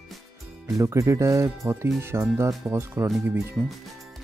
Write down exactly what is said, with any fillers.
Located है बहुत ही शानदार पॉश कॉलोनी के बीच में।